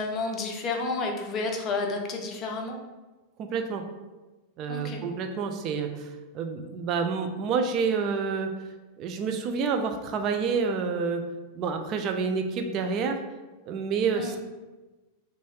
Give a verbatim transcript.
totalement différents et pouvaient être adaptés différemment? Complètement, heu, OK. complètement, c'est, heu heu, bah, m moi j'ai, heu, je me souviens avoir travaillé, heu, bon après j'avais une équipe derrière, mais heu, c Mmh.